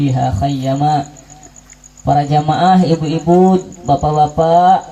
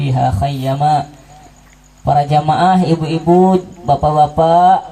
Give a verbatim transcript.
biha khayyama. Para jamaah, ibu-ibu, bapak-bapak,